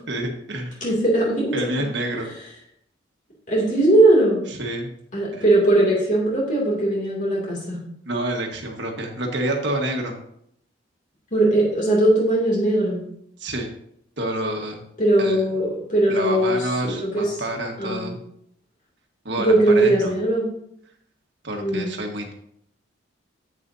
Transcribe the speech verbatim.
Sí, el mío Sinceramente. es negro. ¿El tuyo es negro? Sí, Ah, pero por elección propia o porque venía con la casa. no elección propia. Lo quería todo negro. Por, eh, o sea, todo tu baño es negro. Sí, todo lo, el Pero, pero los, lavamanos, lo que es... mampara, Ah, todo. ¿y Luego por las qué lo paredes querías no, negro? porque Mm. soy muy